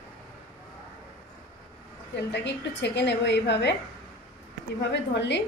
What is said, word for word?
তেলটাকে একটু ছেঁকে নেব। এইভাবে এইভাবে ধরলেই